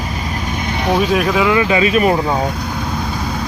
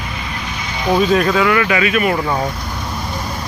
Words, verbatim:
ਉਹ ਵੀ ਦੇਖਦੇ ਉਹਨਾਂ ਨੇ ਡੈਰੀ 'ਚ ਮੋੜਨਾ ਉਹ